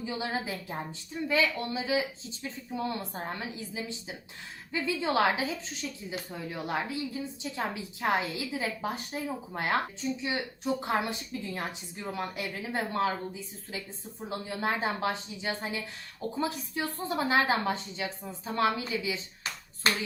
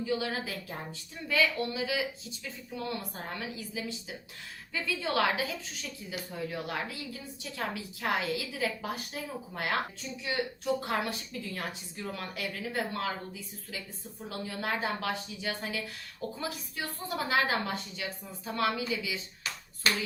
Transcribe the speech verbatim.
videolarına denk gelmiştim ve onları hiçbir fikrim olmamasına rağmen izlemiştim. Ve videolarda hep şu şekilde söylüyorlardı. İlginizi çeken bir hikayeyi direkt başlayın okumaya. Çünkü çok karmaşık bir dünya çizgi roman evreni ve Marvel D C sürekli sıfırlanıyor. Nereden başlayacağız? Hani okumak istiyorsunuz ama nereden başlayacaksınız? Tamamıyla bir soru